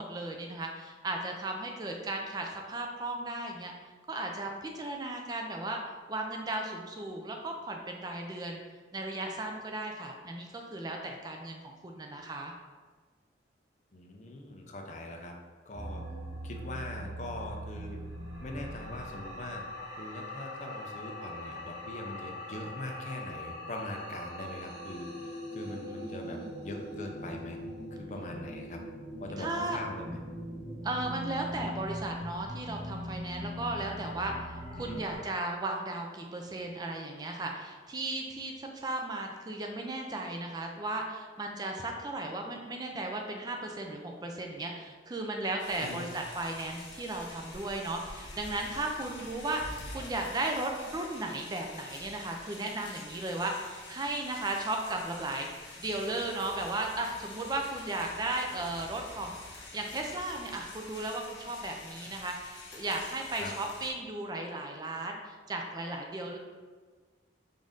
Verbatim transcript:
หมดเลยนี่นะคะอาจจะทำให้เกิดการขาดสภาพคล่องได้เนี่ยก็อาจจะพิจารณาการแบบว่าวางเงินดาวน์สูงๆแล้วก็ผ่อนเป็นรายเดือนในระยะสั้นก็ได้ค่ะอันนี้ก็คือแล้วแต่การเงินของคุณน่ะนะคะอืมเข้าใจแล้วครับก็คิดว่าก็คือไม่แน่ใจว่าสมมุติว่าคือแล้วถ้าถ้าเราซื้อผ่อนเนี่ยดอกเบี้ยมันจะเยอะมากแค่ไหนประมาณการได้ไหมครับคือคือมันมันจะแบบเยอะเกินไปไหมคือประมาณไหนครับพอจะบอกถ้า คร่าวๆได้ไหมเออมันแล้วแต่บริษัทเนาะที่เราทำไฟแนนซ์แล้วก็แล้วแต่ว่าคุณอยากจะวางดาวน์กี่เปอร์เซ็นต์อะไรอย่างเงี้ยค่ะที่ที่ทราบๆมาคือยังไม่แน่ใจนะคะว่ามันจะสักเท่าไหร่ว่าไม่ไม่แน่ใจว่าเป็นห้าเปอร์เซ็นต์หรือหกเปอร์เซ็นต์อย่างเงี้ยคือมันแล้วแต่บริษัทไฟแนนซ์ที่เราทำด้วยเนาะดังนั้นถ้าคุณรู้ว่าคุณอยากได้รถรุ่นไหนแบบไหนเนี่ยนะคะคือแนะนำอย่างนี้เลยว่าให้นะคะช็อปกับหลากหลายดีลเลอร์เนาะแบบว่าอ่ะสมมุติว่าคุณอยากได้เอ่อรถของ อย่าง Tesla เนี่ยอ่ะคุณรู้แล้วว่าคุณชอบแบบนี้นะคะอยากให้ไปครับช็อปปิงดูหลายๆร้านจากหลายๆเดีล